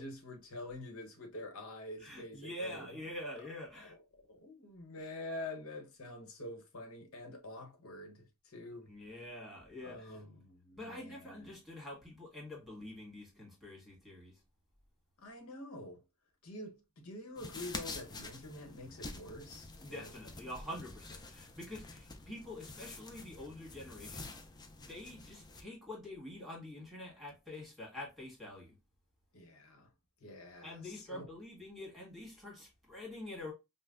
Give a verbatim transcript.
just were telling you this with their eyes, basically. Yeah, yeah, yeah. Oh, man, that sounds so funny and awkward, too. Yeah, yeah. Um, but I never understood how people end up believing these conspiracy theories. I know. Do you do you agree, though, that the internet makes it worse? Definitely, a hundred percent. Because people, especially the older generation, they just take what they read on the internet at face at face value. Yeah, yeah. And they start so... believing it, and they start spreading it around.